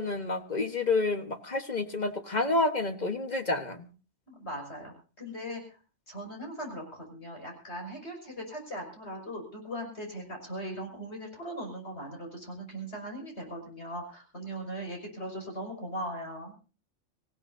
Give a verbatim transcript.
는 막 의지를 막 할 수는 있지만 또 강요하기는 또 힘들잖아. 맞아요. 근데 저는 항상 그렇거든요. 약간 해결책을 찾지 않더라도 누구한테 제가 저의 이런 고민을 털어놓는 것만으로도 저는 굉장한 힘이 되거든요. 언니 오늘 얘기 들어줘서 너무 고마워요.